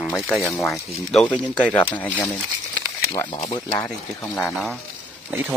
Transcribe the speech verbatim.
Mấy cây ở ngoài thì đối với những cây rập này anh em nên loại bỏ bớt lá đi, chứ không là nó nó ít hoa.